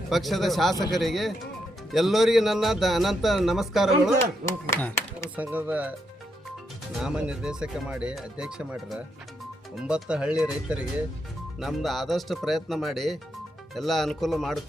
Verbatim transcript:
ಪಕ್ಷದ ಶಾಸಕರಿಗೆ ಎಲ್ಲರಿಗೆ ನನ್ನ ಅನಂತ ನಮಸ್ಕಾರಗಳು. ಸಂಘದ ನಾಮನಿರ್ದೇಶಕ ಮಾಡಿ ಅಧ್ಯಕ್ಷ ಮಾಡ್ರ ಒಂಬತ್ತು ಹಳ್ಳಿ ರೈತರಿಗೆ ನಮ್ದು ಆದಷ್ಟು ಪ್ರಯತ್ನ ಮಾಡಿ ಎಲ್ಲ ಅನುಕೂಲ ಮಾಡಿ